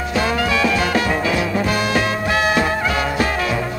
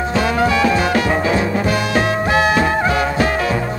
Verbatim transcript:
(no speech)